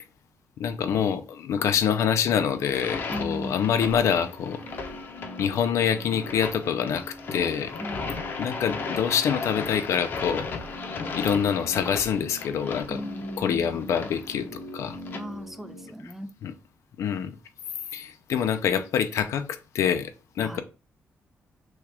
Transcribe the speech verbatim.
なんかもう昔の話なので、こうあんまりまだこう日本の焼肉屋とかがなくて、なんかどうしても食べたいからこういろんなのを探すんですけど、なんかコリアンバーベキューとか、ああそうですよね。うん、うん、でもなんかやっぱり高くて、なんか